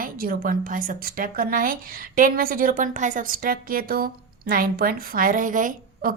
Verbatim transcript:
है, zero point five subtract करना है। टेन में से जीरो पॉइंट फाइव सब्सट्रैक्ट किए तो नाइन पॉइंट फाइव रह गए।